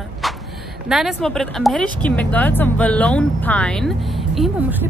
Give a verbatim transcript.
Danes smo pred ameriškim McDonald'som v Lone Pine in bomo šli